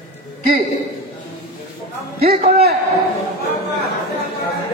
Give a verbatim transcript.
কি কি করে